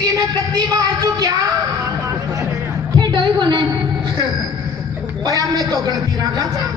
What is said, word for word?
मैं कत्ती मार चु क्या खेडो ही कोने भैया मैं तो गणती रखा था